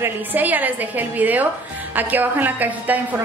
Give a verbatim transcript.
realicé, ya les dejé el video aquí abajo en la cajita de información.